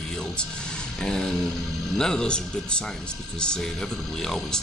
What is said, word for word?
yields, and none of those are good signs because they inevitably always